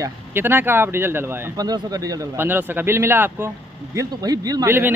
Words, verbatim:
कितना का आप डीजल डलवाए? पंद्रह सौ का डीजल डलवाए। पंद्रह सौ का बिल मिला आपको? बिल तो वही बिल बिल भी